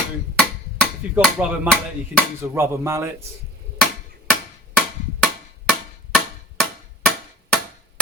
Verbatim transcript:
through. If you've got a rubber mallet, you can use a rubber mallet.